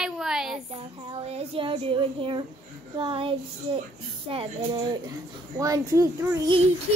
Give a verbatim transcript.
I was. What the hell is you doing here? Five, six, seven, eight. One, two, three.